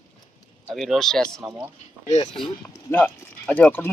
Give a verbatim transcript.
అవి రోస్ట్ చేస్తున్నాము. అది అక్కడ